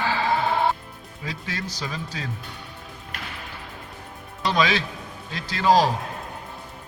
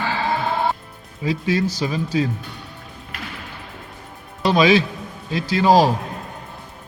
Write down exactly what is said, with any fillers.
eighteen, seventeen. All mấy? eighteen all.